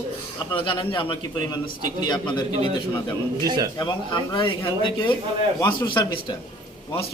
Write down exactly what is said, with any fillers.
আপনারা জানেন যে আমরা কি পরিমাণ স্ট্রিক্টলি আপনাদেরকে নির্দেশনা দেব। জি স্যার। এবং আমরা এখান থেকে ওয়ান স্টোর সার্ভিসটা